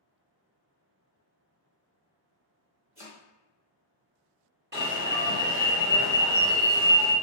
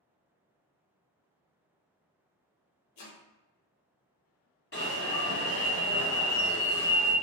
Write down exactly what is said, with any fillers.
(no speech)